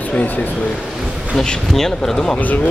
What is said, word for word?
Смійся свої. Значить, ні, не передумав.